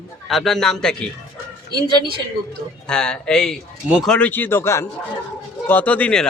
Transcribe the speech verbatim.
আপনার নামটা কি? ইন্দ্রাণী সেনগুপ্ত। হ্যাঁ, এই মুখলুচি দোকান কতদিনের?